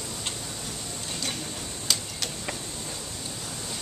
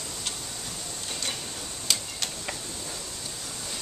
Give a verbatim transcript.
(no speech)